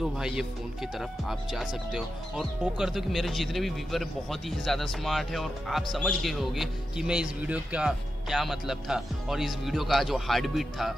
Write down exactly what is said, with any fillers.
तो भाई ये फ़ोन की तरफ आप जा सकते हो। और होप करते हो कि मेरे जितने भी व्यूअर बहुत ही ज़्यादा स्मार्ट है और आप समझ गए होंगे कि मैं इस वीडियो का क्या मतलब था और इस वीडियो का जो हार्ट बीट था